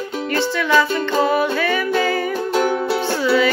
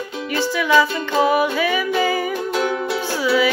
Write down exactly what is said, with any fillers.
used to laugh and call him names.